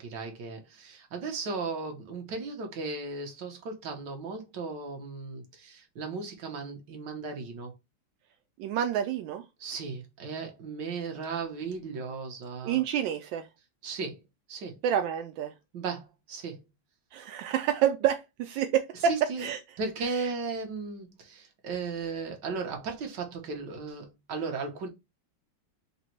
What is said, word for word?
Capirai che adesso un periodo che sto ascoltando molto, mhmm, la musica man in mandarino. In mandarino? Sì, è In meravigliosa. cinese? Sì, sì. Veramente? Beh, sì. Beh, sì. Sì, sì, perché, mhmm, ehm, allora, a parte il fatto che l uhm, allora alcun